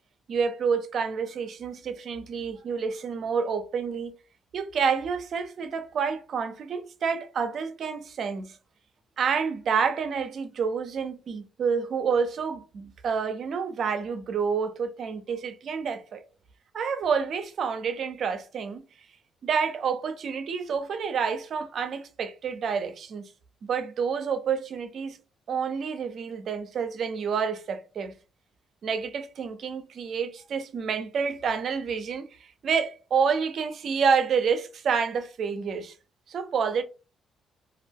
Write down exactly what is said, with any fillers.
You approach conversations differently, you listen more openly, you carry yourself with a quiet confidence that others can sense. And that energy draws in people who also, uh, you know, value growth, authenticity, and effort. I have always found it interesting that opportunities often arise from unexpected directions, but those opportunities only reveal themselves when you are receptive. Negative thinking creates this mental tunnel vision where all you can see are the risks and the failures. So, positive